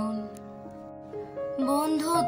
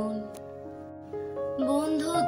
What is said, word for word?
বন্ধু